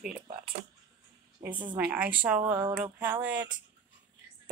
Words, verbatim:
read about. This is my eyeshadow palette.